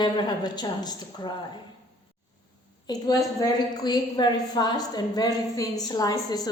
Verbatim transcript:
Never have a chance to cry. It was very quick, very fast, and very thin slices of